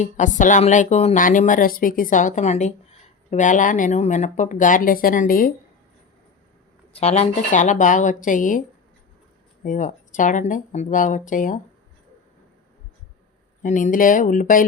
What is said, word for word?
అస్సలాము అలైకుం. నానిమ్మ రెసిపీకి స్వాగతం అండి. ఇవాళ నేను మినపప్పు గారెలు వేసానండి. చాలా అంటే చాలా బాగా వచ్చాయి. ఇదిగో చూడండి ఎంత బాగా వచ్చాయో. నేను ఇందులో ఉల్లిపాయలు